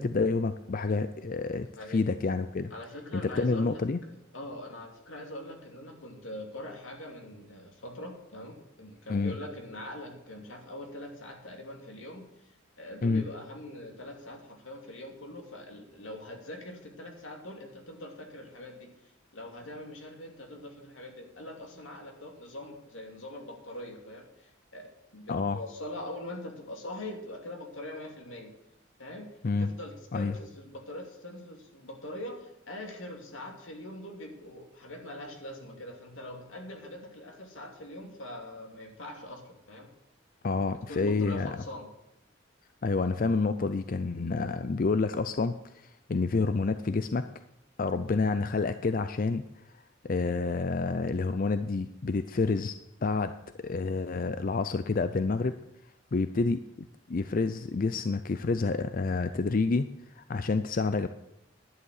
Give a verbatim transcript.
تبدأ يومك بحاجة آه، أيوه. تفيدك يعني وكده. على فكرة انت أنا عايز بتعمل أقول النقطة دي؟ لك اه أنا على فكرة عايز أقول لك إن أنا كنت قارئ حاجة من فترة، تمام، كان بيقول امم. لك إن عقلك مش عارف أول ثلاث ساعات تقريبا في اليوم، آه، دول امم. بيبقى أهم ثلاث ساعات حرفيا في اليوم كله. فلو هتذاكر في الثلاث ساعات دول أنت هتفضل فاكر الحاجات دي، لو هتعمل مش عارف إيه أنت هتفضل فاكر الحاجات دي. قال لك أصلا عقلك دوت نظام زي نظام البطارية، فاهم؟ آه، اه. بتوصلها أول ما أنت بتبقى صاحي بتبقى كده بطارية مية في المية، فاهم؟ امم. تفضل ايوه. تستنفذ في البطارية تستنفذ في البطارية. آخر ساعات في اليوم دول بيبقوا حاجات ملهاش لازمة كده، فأنت لو بتأجل حاجاتك لآخر ساعات في اليوم فما ينفعش أصلا، فاهم؟ اه. بتكون في. البطارية فطسانة. ايوه انا فاهم النقطه دي. كان آه، بيقول لك اصلا ان في هرمونات في جسمك، آه، ربنا يعني خلقك كده عشان آه، الهرمونات دي بتتفرز بعد آه، العصر كده قبل المغرب. بيبتدي يفرز جسمك يفرزها آه، تدريجي عشان تساعدك